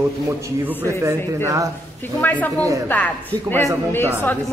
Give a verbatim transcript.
outro motivo, sei, preferem sei, treinar. Fico mais à vontade. Fico mais à vontade.